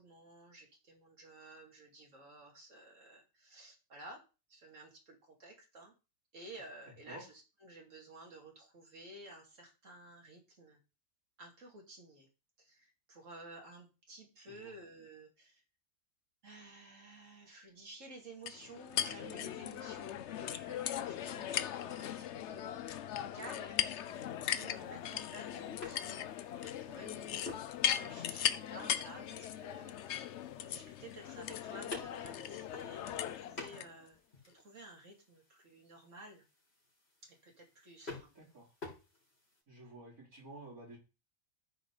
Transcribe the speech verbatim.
moment, j'ai quitté mon job, je divorce, heu, voilà, je mets un petit peu le contexte, hein et heu et là, je D'accord. sens que j'ai besoin de retrouver un certain rythme un peu routinier pour, heu, un petit peu, Je vois. heu heu, fluidifier les émotions, manier les émotions, mettre en place une routine et je sais pas, voilà, qu'est-ce que c'est peut-être être avec toi pour m'aider à retrouver, heu, retrouver un rythme plus normal et peut-être plus serein. D'accord. Je vois effectivement, heu, bah,